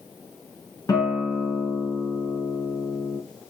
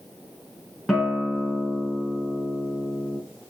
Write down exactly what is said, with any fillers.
(no speech)